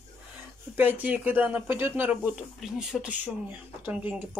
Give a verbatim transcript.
Опять ей, когда она пойдет на работу, принесет еще мне потом деньги.